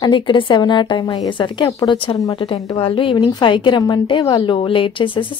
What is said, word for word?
And ఇక్కడ seven ఆ time అయ్యేసరికి అప్పుడు వచ్చారనమాట టెంట్ వాళ్ళు. ఈవినింగ్ ఫైవ్కి రమ్మంటే వాళ్ళు లేట్ చేసేసి